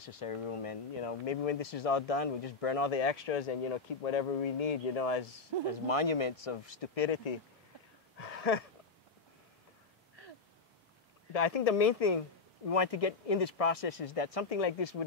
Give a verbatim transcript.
necessary room, and you know, maybe when this is all done, we'll just burn all the extras and you know, keep whatever we need, you know, as as monuments of stupidity. I think the main thing we want to get in this process is that something like this would